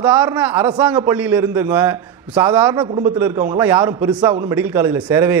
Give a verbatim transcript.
சாதாரண அரசாங்க பள்ளியில் இருந்தவங்க சாதாரண குடும்பத்தில் இருக்கவங்கலாம் யாரும் பெருசாக ஒன்றும் மெடிக்கல் காலேஜில் சேரவே